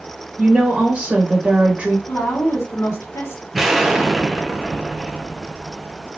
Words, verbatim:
You know also that there are dreams. Raoul is the most festive.